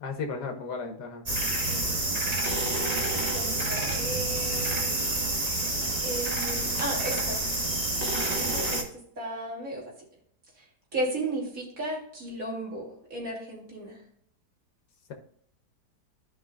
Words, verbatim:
Ah, sí, con eso me pongo a la ventaja. Eh, ah, esta. Esta está medio fácil. ¿Qué significa quilombo en Argentina?